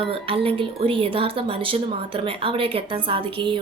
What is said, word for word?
അല്ലെങ്കിൽ ഒരു യഥാർത്ഥ മനുഷ്യന് മാത്രമേ അവിടേക്ക് എത്താൻ സാധിക്കുകയുള്ളൂ.